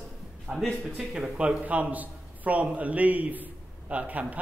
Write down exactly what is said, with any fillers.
And this particular quote comes from a Leave uh, campaign.